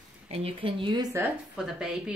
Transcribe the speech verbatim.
And you can use it for the baby